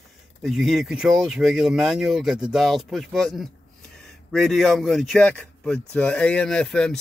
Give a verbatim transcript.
There's your heater controls, regular manual, got the dials push button. Radio I'm going to check, but uh, A M, F M,